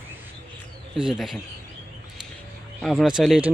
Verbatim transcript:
এই যে দেখেন, আপনারা চাইলে এটা